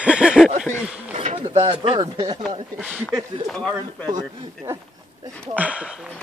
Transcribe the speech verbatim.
I mean, it wasn't a bad bird, man. I mean, it's a tar and feather.